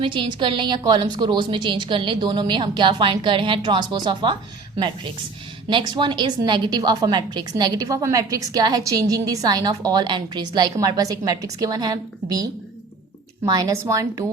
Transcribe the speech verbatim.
में चेंज कर लें या कॉलम्स को रोज में चेंज कर लें, दोनों में हम क्या फाइंड कर रहे हैं, transpose of a matrix. Next one is negative of a matrix. Negative of a matrix क्या है, changing the sign of all entries. Like हमारे पास एक मैट्रिक्स गिवन है बी माइनस वन टू